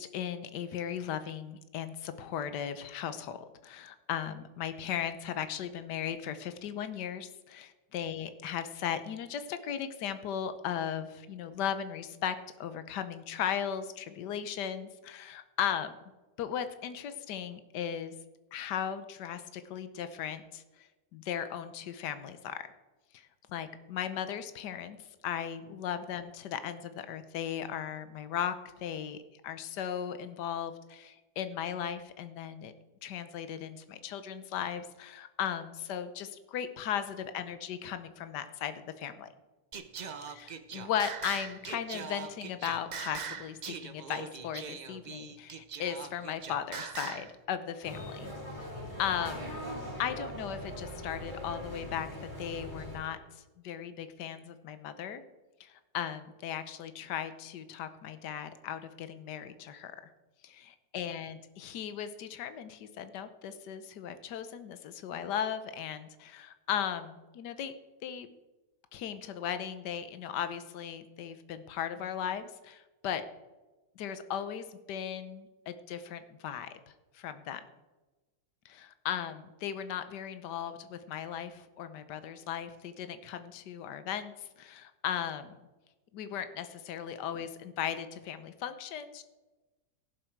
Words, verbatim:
in a very loving and supportive household. Um, my parents have actually been married for fifty-one years. They have set, you know, just a great example of, you know, love and respect, overcoming trials, tribulations. Um, but what's interesting is how drastically different their own two families are. Like my mother's parents, I love them to the ends of the earth. They are my rock. They are so involved in my life, and then it translated into my children's lives. Um, so just great positive energy coming from that side of the family. Good job, good job. What I'm Good kind of job, venting good job. about, possibly J seeking O advice B, for this J O evening, B, good is for job, my good job. father's side of the family. Um, I don't know if it just started all the way back that they were not very big fans of my mother. Um, they actually tried to talk my dad out of getting married to her. And he was determined. He said, "Nope, this is who I've chosen. This is who I love." And um, you know, they they came to the wedding. They, you know, obviously they've been part of our lives, but there's always been a different vibe from them. Um, they were not very involved with my life or my brother's life. They didn't come to our events. Um, we weren't necessarily always invited to family functions